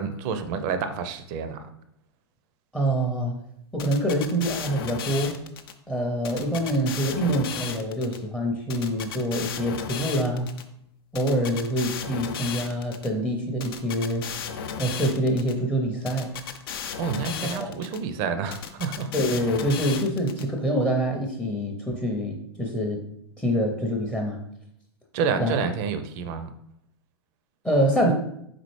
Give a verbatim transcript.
嗯，做什么来打发时间呢？呃，我可能个人兴趣爱好比较多，呃，一方面是运动型的，我就喜欢去做一些徒步啦，偶尔也会去参加本地区的一些呃社区的一些足球比赛。哦，你还参加足球比赛呢？对对对，就是就是几个朋友大家一起出去，就是踢个足球比赛嘛。这两这两然天有踢吗？呃，上